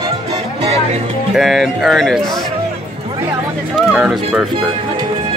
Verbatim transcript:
and Ernest. Ernest's birthday.